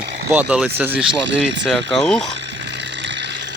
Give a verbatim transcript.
Падалиця зійшла, дивіться яка, ух.